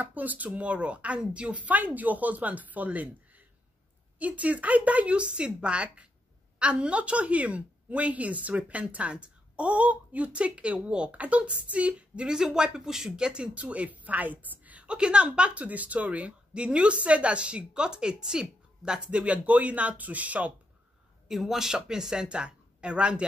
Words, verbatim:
happens tomorrow and you find your husband falling, it is either you sit back and nurture him when he's repentant, or you take a walk. I don't see the reason why people should get into a fight. Okay, now back to the story. The news said that she got a tip that they were going out to shop in one shopping center around there.